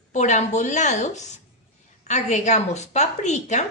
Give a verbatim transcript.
por ambos lados, agregamos paprika